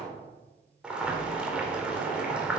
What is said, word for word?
(no speech)